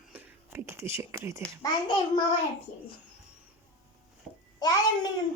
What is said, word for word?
Peki teşekkür ederim. Ben de mama yapayım. Yani benim